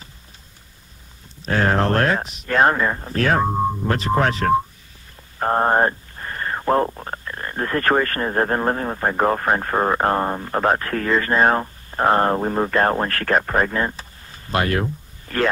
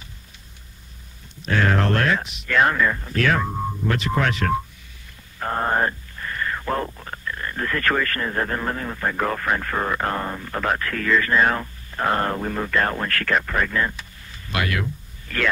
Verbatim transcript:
Alex? Yeah, I'm there. I'm yeah. What's your question? Uh, well, the situation is I've been living with my girlfriend for um, about two years now. Uh, we moved out when she got pregnant. By you?